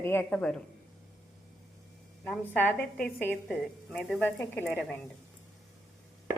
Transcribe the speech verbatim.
சரியாக வரும். நாம் சாதத்தை சேர்த்து மெதுவாக கிளற வேண்டும்.